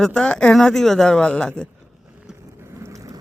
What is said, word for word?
એનાથી વધારે વાર લાગે.